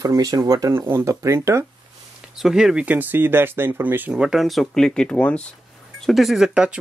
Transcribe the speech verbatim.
information button on the printer. So here we can see that's the information button, so click it once. So this is a touch